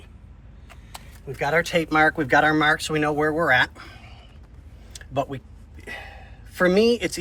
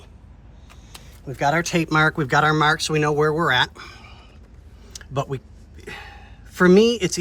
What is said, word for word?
We've got our tape mark, we've got our mark so we know where we're at. But we, for me, it's